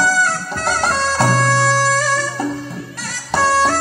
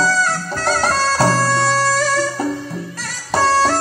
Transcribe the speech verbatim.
(no speech)